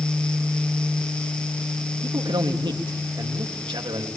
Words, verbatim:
People can only meet and look each other in the